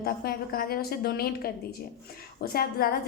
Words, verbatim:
तो आपको यहाँ पे कहा जा रहा है उसे डोनेट कर दीजिए, उसे आप ज़्यादा